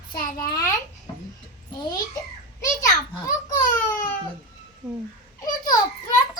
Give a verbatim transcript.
seven, eight. Nih capek kok. Ini capek